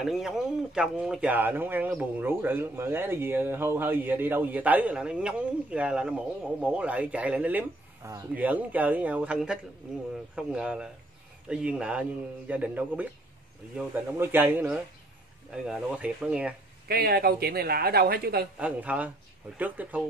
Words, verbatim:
Nó nhóng trong nó chờ nó không ăn, nó buồn rủ rự, mà gái nó về hơi hơi về đi đâu về tới là nó nhóng ra là nó mổ mổ mổ lại chạy lại nó liếm. À. Giỡn chơi với nhau thân thích, nhưng mà không ngờ là nó duyên nợ, nhưng gia đình đâu có biết, vô tình ông nói chơi nữa, ai ngờ đâu có thiệt nó nghe. Cái uh, câu chuyện này là ở đâu hả chú Tư? Ở Cần Thơ, hồi trước tiếp thu.